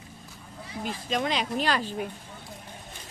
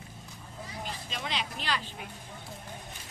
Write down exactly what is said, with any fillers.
বৃষ্টিটা মানে এখনই আসবে।